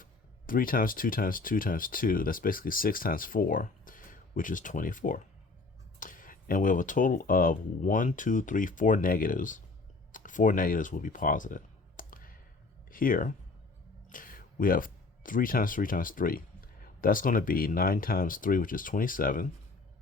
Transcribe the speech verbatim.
three times two times two times two, that's basically six times four, which is twenty-four. And we have a total of one, two, three, four negatives. Four negatives will be positive. Here, we have three times three times three. That's going to be nine times three, which is twenty-seven.